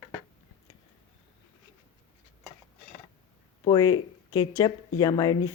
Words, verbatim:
Pues ketchup y a mayonnaise.